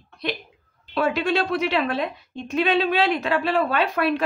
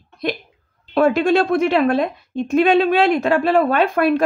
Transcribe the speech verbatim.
हे vertically opposite angle आहे. इथली व्हॅल्यू मिळाली तर आपल्याला वाय फाइंड